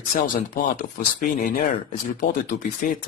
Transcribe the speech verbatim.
thousand part of Phosphine in air is reported to be fatal.